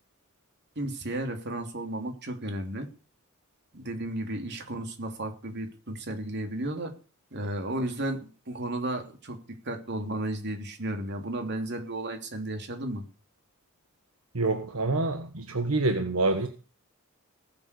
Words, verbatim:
Kimseye referans olmamak çok önemli. Dediğim gibi iş konusunda farklı bir tutum sergileyebiliyorlar. Ee, o yüzden bu konuda çok dikkatli olmalıyız diye düşünüyorum ya. Buna benzer bir olay sen de yaşadın mı? Yok ama çok iyi dedim bu arada.